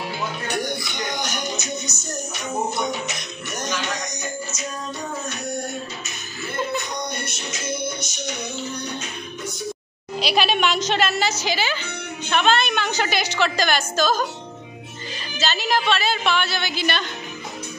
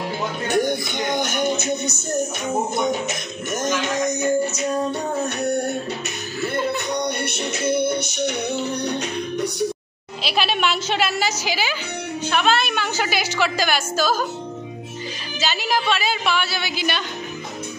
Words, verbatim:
এখানে মাংস রান্না ছেড়ে সবাই মাংস টেস্ট করতে ব্যস্ত, জানি না পরে আর পাওয়া যাবে কিনা।